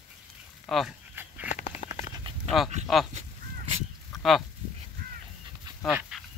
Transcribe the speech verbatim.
Ờ. Ờ, ờ. Ờ. Ờ.